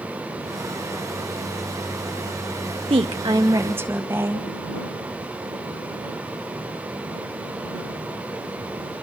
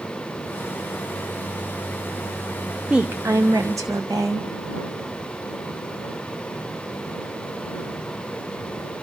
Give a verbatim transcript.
Speak, I am ready to obey.